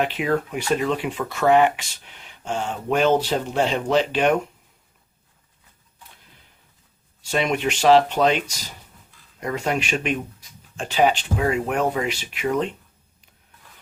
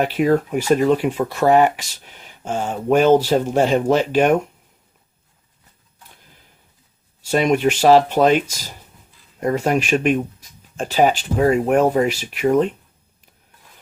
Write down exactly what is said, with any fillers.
back here. Like I said, you're looking for cracks, uh, welds have, that have let go. Same with your side plates. Everything should be attached very well, very securely.